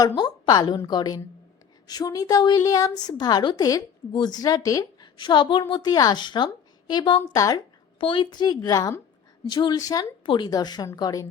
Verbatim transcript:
ধর্ম পালন করেন। সুনিতা উইলিয়ামস ভারতের গুজরাটের সবরমতী আশ্রম এবং তার পৈতৃক গ্রাম ঝুলসান পরিদর্শন করেন।